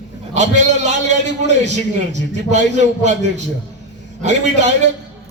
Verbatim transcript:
आपल्याला लाल गाडी पुढे सिग्नलची ती पाहिजे उपाध्यक्ष आणि मी डायरेक्ट